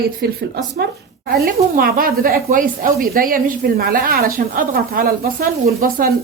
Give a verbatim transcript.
فلفل اسمر. هقلبهم مع بعض بقى كويس قوي بايديا مش بالمعلقه علشان اضغط على البصل، والبصل